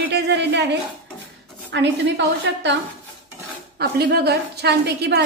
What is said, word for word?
झालेले आहे आणि तुम्ही पाहू शकता आपली भगर छानपैकी